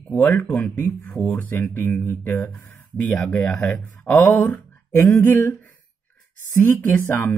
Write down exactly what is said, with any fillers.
equal twenty four centimetre दिया गया है और एंगल सी के सामने